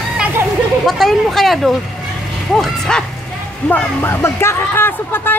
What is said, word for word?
Patayin mo kaya doon. Oh, ma ma magkakakaso pa tayo.